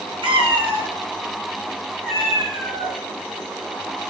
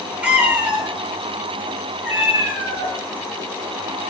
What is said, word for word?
(no speech)